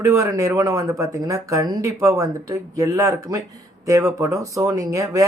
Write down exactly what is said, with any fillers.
இப்படி ஒரு நிறுவனம் வந்து பார்த்திங்கன்னா கண்டிப்பாக வந்துட்டு எல்லாருக்குமே தேவைப்படும். ஸோ நீங்கள் வே